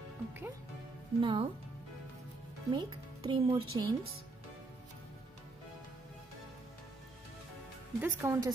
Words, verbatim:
Okay, now make three more chains. This counts as